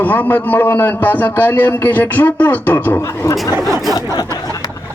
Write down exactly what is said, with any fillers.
મોહમ્મદ મળવાનો પાછા કાલે એમ કે છે શું બોલતો હતો